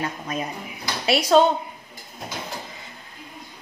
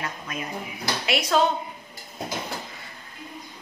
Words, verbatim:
ako ngayon. Okay, so